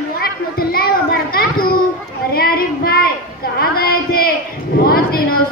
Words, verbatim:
रहमतुल्लाहि व बरकातहू। अरे आरिफ भाई कहाँ गए थे? बहुत दिनों